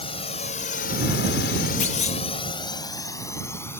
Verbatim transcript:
(no speech)